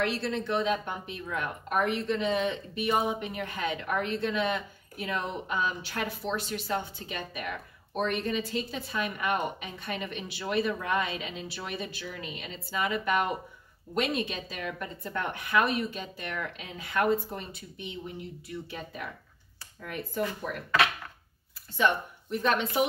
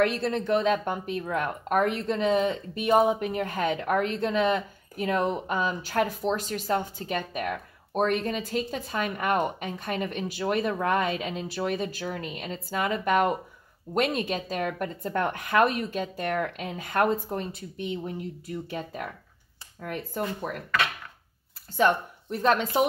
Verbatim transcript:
Are you going to go that bumpy route? Are you going to be all up in your head? Are you going to, you know, um, try to force yourself to get there? Or are you going to take the time out and kind of enjoy the ride and enjoy the journey? And it's not about when you get there, but it's about how you get there and how it's going to be when you do get there. All right, so important. So we've got my soul